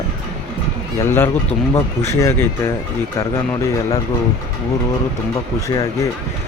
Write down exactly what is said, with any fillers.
ಎಲ್ಲರಿಗೂ ತುಂಬ ಖುಷಿಯಾಗೈತೆ ಈ ಕರ್ಗ ನೋಡಿ. ಎಲ್ಲರಿಗೂ ಊರವರು ತುಂಬ ಖುಷಿಯಾಗಿ